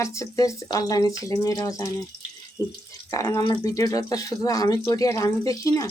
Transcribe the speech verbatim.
বাচ্চাদের অনলাইনে ছেলেমেয়েরাও জানে, কারণ আমার ভিডিওটা তো শুধু আমি করি আর আমি দেখি না,